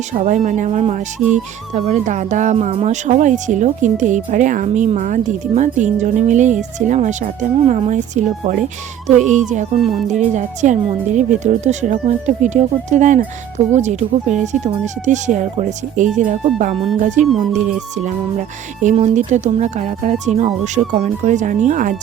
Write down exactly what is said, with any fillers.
সবাই মানে আমার মাসি, তারপরে দাদা, মামা সবাই ছিল, কিন্তু এইবারে আমি, মা, দিদিমা তিনজনে মিলে এসেছিলাম, আর সাথে আমার মামা এসেছিল পরে। তো এই যে এখন মন্দিরে যাচ্ছি, আর মন্দিরের ভেতরে তো সেরকম একটা ভিডিও করতে দেয় না, তবুও যেটুকু পেরেছি তোমাদের সাথে শেয়ার করেছি। এই যে দেখো বামনগাছির মন্দিরে এসেছিলাম আমরা। এই মন্দিরটা তোমরা কারা কারা চেনো অবশ্যই কমেন্ট করে জানিও। আর